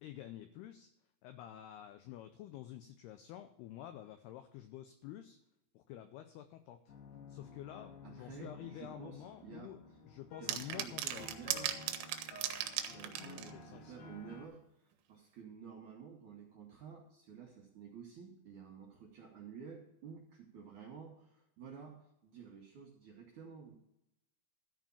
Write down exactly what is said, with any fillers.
et gagner plus, eh bah, je me retrouve dans une situation où moi, bah, va falloir que je bosse plus pour que la boîte soit contente. Sauf que là, j'en suis arrivé à un moment où a... je pense à mon employé. C'est une erreur, parce que normalement, dans les contrats, cela, ça se négocie, et il y a un entretien annuel où tu peux vraiment, voilà, dire les choses directement.